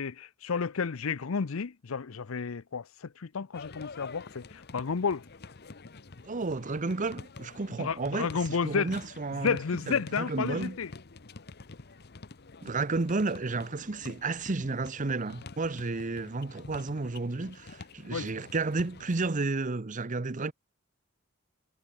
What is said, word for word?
sur lequel j'ai grandi. J'avais quoi, sept huit ans quand j'ai commencé à voir, c'est Dragon Ball. Oh, Dragon Ball, je comprends. Dra en vrai, Dragon Ball Z, sur un Z, le Z, hein, pas le G T. Dragon Ball, j'ai l'impression que c'est assez générationnel. Hein. Moi, j'ai vingt-trois ans aujourd'hui. J'ai oui. regardé plusieurs... Euh, j'ai regardé Dragon